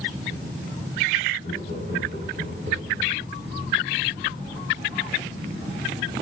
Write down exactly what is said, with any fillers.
(no speech)